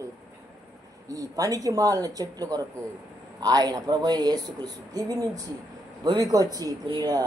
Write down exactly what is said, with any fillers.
ఈ పనికి మాలిన చెట్ల కొరకు ఆయన ప్రభువైన యేసుక్రీస్తు దివి నుంచి భూమికి వచ్చి ప్రియుల